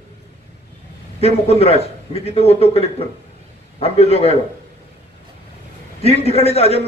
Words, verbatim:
ते मुकुंदराज, मी तिथे होतो कलेक्टर अंबेजोगाईला. तीन ठिकाणी